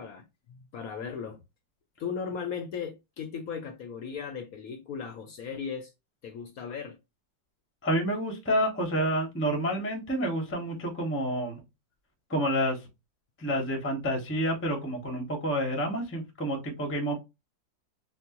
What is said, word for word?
para, para verlo. ¿Tú normalmente qué tipo de categoría de películas o series te gusta ver? A mí me gusta, o sea, normalmente me gusta mucho como, como las, las de fantasía, pero como con un poco de drama, sí, como tipo Game of